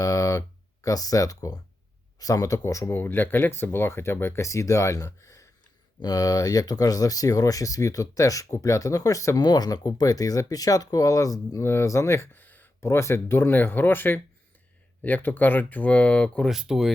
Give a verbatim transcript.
е, касетку. Саме таку, щоб для колекції була хоча б якась ідеальна. Е, як то кажуть, за всі гроші світу теж купляти не хочеться. Можна купити і за печатку, але е, за них просять дурних грошей. Як то кажуть, в користують.